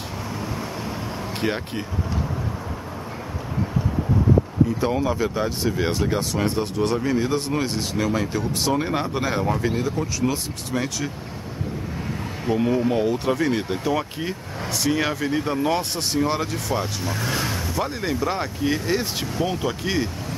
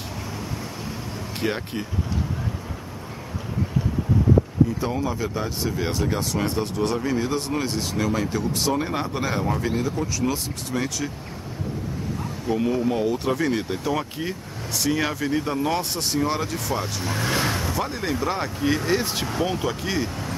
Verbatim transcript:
que é aqui. Então, na verdade, você vê as ligações das duas avenidas, não existe nenhuma interrupção nem nada, né? Uma avenida continua simplesmente como uma outra avenida. Então aqui sim é a Avenida Nossa Senhora de Fátima. Vale lembrar que este ponto aqui